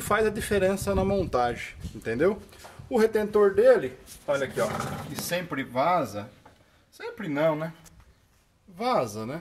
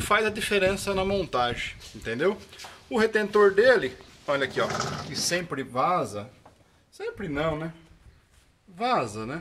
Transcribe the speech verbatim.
faz a diferença na montagem, entendeu? O retentor dele, olha aqui, ó, que sempre vaza, sempre não, né? Vaza, né?